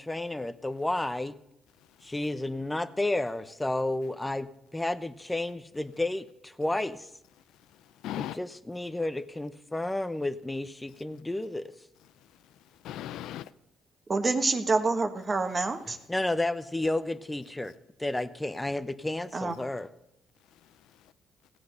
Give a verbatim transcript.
trainer at the Y. She's not there, so I've had to change the date twice. I just need her to confirm with me she can do this. Well, didn't she double her, her amount? No, no, that was the yoga teacher that I can't, I had to cancel oh. her.